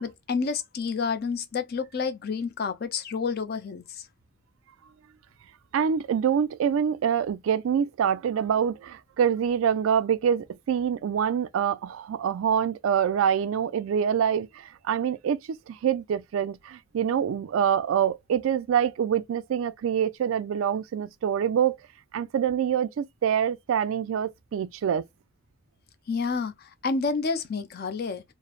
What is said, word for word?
with endless tea gardens that look like green carpets rolled over hills. And don't even uh, get me started about Kaziranga because seeing one uh, h- uh, horned uh, rhino in real life, I mean, it just hit different. You know, uh, uh, it is like witnessing a creature that belongs in a storybook, and suddenly you're just there standing here speechless. Yeah, and then there's Meghalaya,